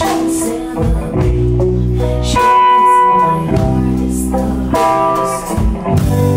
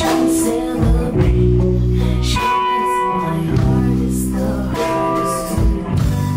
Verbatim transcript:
(no speech)